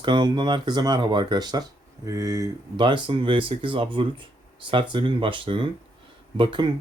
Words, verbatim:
Kanalından herkese merhaba arkadaşlar. Ee, Dyson V sekiz Absolute sert zemin başlığının bakım